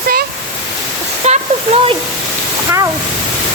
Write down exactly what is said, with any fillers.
start to flow. How?